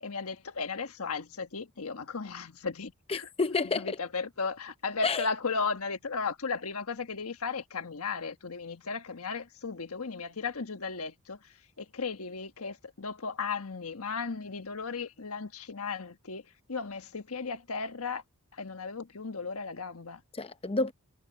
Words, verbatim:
e mi ha detto, bene, adesso alzati. E io, ma come alzati? Subito ha aperto, ha aperto la colonna, ha detto, no, no, tu la prima cosa che devi fare è camminare, tu devi iniziare a camminare subito. Quindi mi ha tirato giù dal letto e credimi che st- dopo anni, ma anni di dolori lancinanti, io ho messo i piedi a terra e non avevo più un dolore alla gamba. Cioè, dopo